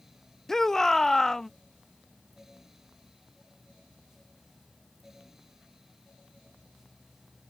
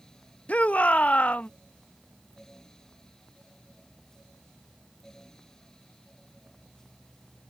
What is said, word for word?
to, um...